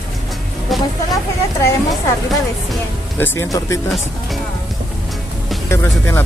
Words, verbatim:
Como está la feria, traemos arriba de cien. ¿De cien tortitas? Ajá. ¿Qué precio tiene la